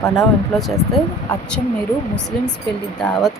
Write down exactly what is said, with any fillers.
పలావ్ ఇంట్లో చేస్తే అచ్చం మీరు ముస్లిమ్స్ పెళ్ళి దావత్